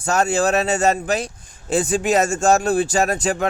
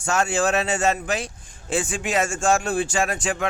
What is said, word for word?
Sir ఎవరనే దానిపై ACB అధికారులు విచారణ చేపట్టారు.